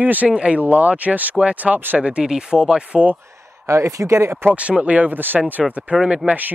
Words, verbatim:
Using a larger square top, say the D D four by four, uh, if you get it approximately over the center of the pyramid mesh